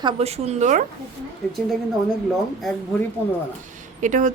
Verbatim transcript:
খাবো সুন্দর। এই চেনটা কিন্তু অনেক লং, এক ভরি পনেরো আনা। এটা